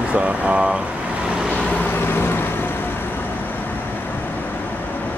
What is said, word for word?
So, uh,